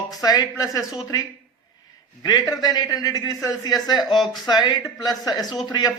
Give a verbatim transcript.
oxide plus S O three, greater than eight hundred degree Celsius है oxide plus S O three या